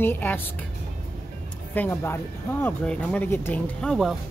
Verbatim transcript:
esque thing about it. Oh, great. I'm going to get dinged. Oh, well.